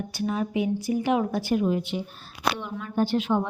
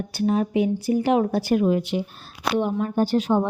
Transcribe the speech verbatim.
পাচ্ছে না, আর পেন্সিলটা ওর কাছে রয়েছে। তো আমার কাছে সবাই